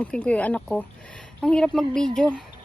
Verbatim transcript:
Tingnan ko yung anak ko. Ang hirap mag-video.